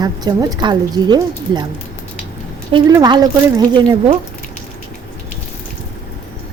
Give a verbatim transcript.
Half চামচ কালো জিরে দিলাম। এগুলো ভালো করে ভেজে নেব।